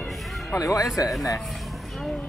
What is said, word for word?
Paljon on esenne.